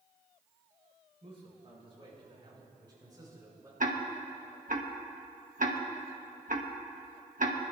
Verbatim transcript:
which consisted of